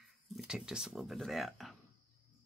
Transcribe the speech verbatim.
Let me take just a little bit of that.